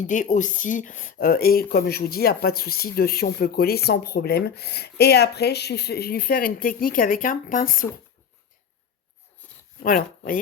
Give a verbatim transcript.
L'idée aussi, euh, et comme je vous dis, il n'y a pas de souci, dessus on peut coller sans problème. Et après, je vais, je vais faire une technique avec un pinceau. Voilà, vous voyez.